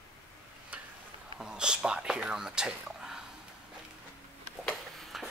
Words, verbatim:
a little spot here on the tail.